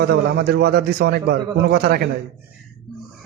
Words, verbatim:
কথা বলে আমাদের ওয়াদার দিছে অনেকবার, কোনো কথা রাখে নাই।